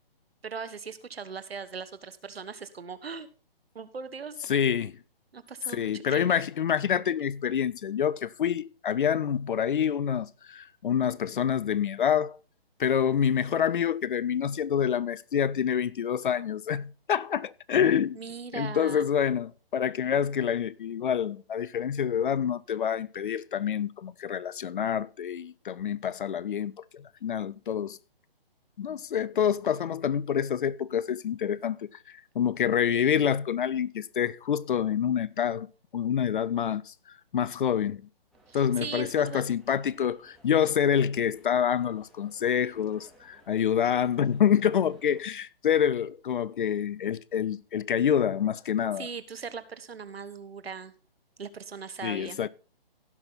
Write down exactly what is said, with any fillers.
Pero a veces si escuchas las ideas de las otras personas es como, oh por Dios, Sí, ha pasado sí, mucho pero tiempo. imagi- imagínate mi experiencia. Yo que fui, habían por ahí unos, unas personas de mi edad, pero mi mejor amigo que terminó siendo de la maestría tiene veintidós años. Entonces, Mira, bueno, para que veas que la, igual la diferencia de edad no te va a impedir también como que relacionarte y también pasarla bien, porque al final todos, no sé, todos pasamos también por esas épocas, es interesante como que revivirlas con alguien que esté justo en una edad, una edad más, más joven. Entonces me sí, es pareció hasta verdad. simpático yo ser el que está dando los consejos, ayudando, como que ser el, como que el, el, el que ayuda más que nada. Sí, tú ser la persona madura, la persona Sí, sabia. exacto.